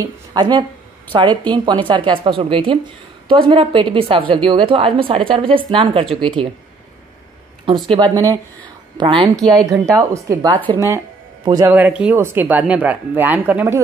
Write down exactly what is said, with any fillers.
आज मैं साढ़े तीन पौने चार के आसपास उठ गई थी, तो आज मेरा पेट भी साफ जल्दी हो गया। तो आज मैं साढ़े चार बजे स्नान कर चुकी थी और उसके बाद मैंने प्राणायाम किया एक घंटा। उसके बाद फिर मैं पूजा वगैरह की, उसके बाद मैं व्यायाम करने बैठी।